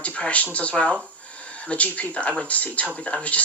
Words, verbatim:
depressions as well. The G P that I went to see told me that I was just